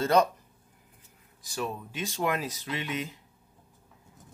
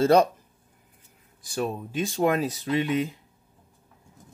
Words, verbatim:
it up. So this one is really